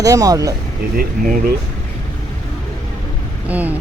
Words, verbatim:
అదే మోడల్ ఇది మూడు